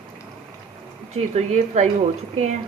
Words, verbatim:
जी। तो ये फ्राई हो चुके हैं।